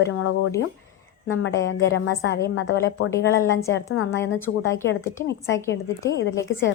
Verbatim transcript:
കുരുമുളക് പൊടിയും നമ്മുടെ ഗരം മസാലയും അതുപോലെ പൊടികളെല്ലാം ചേർത്ത് നന്നായി ഒന്ന് ചൂടാക്കി എടുത്തിട്ട് മിക്സാക്കി എടുത്തിട്ട് ഇതിലേക്ക് ചേർത്ത്